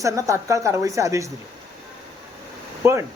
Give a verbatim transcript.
तात्काळ कारवाईचे आदेश दिले. पण